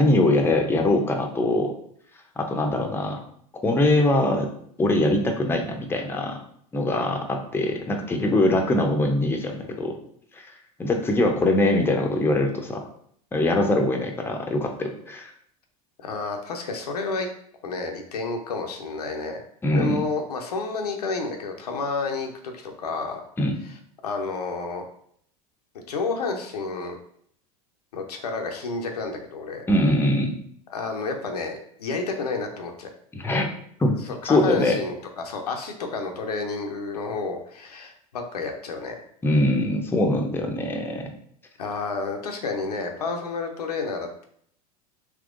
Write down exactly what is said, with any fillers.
何をやれ、やろうかなと、あとなんだろうな、これは俺やりたくないなみたいなのがあって、なんか結局楽なものに逃げちゃうんだけど、じゃあ次はこれね、みたいなこと言われるとさ、やらざるを得ないからよかったよ。ああ、確かにそれは一個ね、利点かもしんないね。うん、俺も、まあそんなに行かないんだけど、たまに行くときとか、うん、あのー上半身の力が貧弱なんだけど、俺、うん、うん。あの、やっぱね、やりたくないなって思っちゃう。そう、下そうだよ半ね。身とか、そう、足とかのトレーニングの方ばっかやっちゃうね。うん、そうなんだよね。ああ、確かにね、パーソナルトレーナーだっ